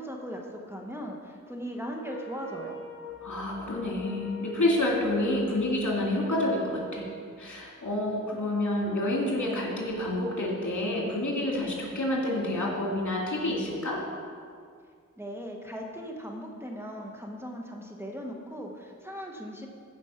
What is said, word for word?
자고 약속하면 분위기가 한결 좋아져요. 아, 그러네. 리프레시 활동이 분위기 전환에 효과적일 것 같아. 어, 그러면 여행 중에 갈등이 반복될 때 분위기를 다시 좋게 만드는 대화법이나 팁이 있을까? 네, 갈등이 반복되면 감정은 잠시 내려놓고 상황 중심